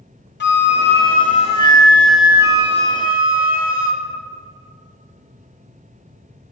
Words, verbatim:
(no speech)